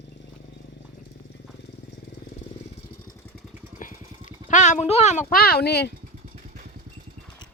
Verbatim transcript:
ผ้ามึงดูหาหมักผ้านี่